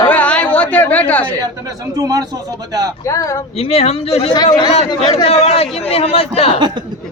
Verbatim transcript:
હવે આ ઓતે બેઠા છે યાર તમે સમજુ માણસો છો બધા ઈમે સમજો છે ઓલા વાળા કેમ નહીં સમજતા